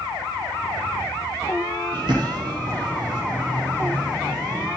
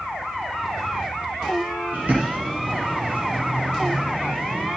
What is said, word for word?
(no speech)